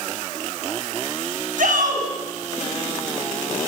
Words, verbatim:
Go!